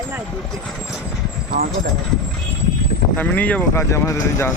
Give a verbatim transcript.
আমি নিয়ে যাবো কাজে আমাদের যা